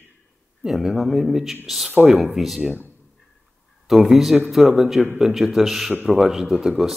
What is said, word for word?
Nie, my mamy mieć swoją wizję. Tą wizję, która będzie, będzie też prowadzić do tego